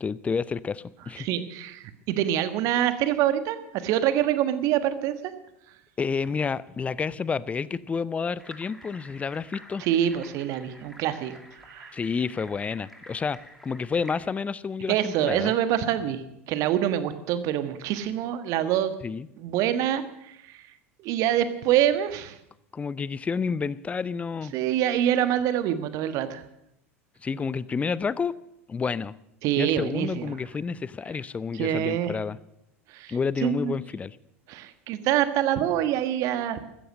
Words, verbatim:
Te, te voy a hacer caso. Sí. ¿Y tenía alguna serie favorita? ¿Así otra que recomendí aparte de esa? Eh, mira, La Casa de Papel que estuvo de moda harto tiempo, no sé si la habrás visto. Sí, pues sí, la vi, un clásico. Sí, fue buena. O sea, como que fue de más a menos según yo las Eso, eso temporadas. me pasó a mí. Que la uno me gustó, pero muchísimo. La dos Sí. buena. Y ya después, Como que quisieron inventar y no. sí, ya, y era más de lo mismo todo el rato. Sí, como que el primer atraco, bueno. Y el Sí, segundo como buenísimo. que fue innecesario según yo esa Sí, temporada. Hubiera tenido muy buen sí. final. Quizás hasta la dos y ahí ya.